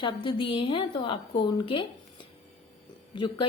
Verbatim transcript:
शब्द दिए हैं तो आपको उनके जो कई